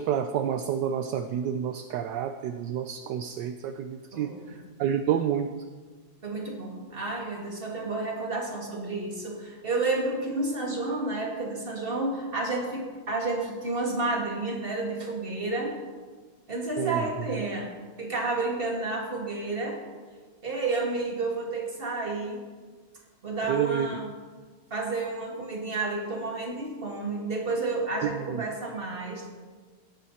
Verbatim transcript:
para a formação da nossa vida, do nosso caráter, dos nossos conceitos. Acredito que Foi. ajudou muito. Foi muito bom. Ai, meu Deus, só tenho boa recordação sobre isso. Eu lembro que no São João, na época de São João, a gente, fi- a gente tinha umas madrinhas, né, era de fogueira. Eu não sei se aí Uhum. tem. Ficava brincando na fogueira. Ei, amigo, eu vou ter que sair. Vou dar Beleza. uma, fazer uma comidinha ali, tô morrendo de fome. Depois eu, a gente conversa mais.